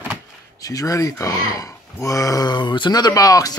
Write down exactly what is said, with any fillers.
She's ready. Oh, whoa, it's another box.